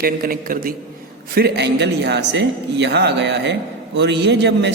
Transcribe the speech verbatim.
ten connect कर दी, फिर angle यहाँ से यहाँ आ गया है और ये जब मैं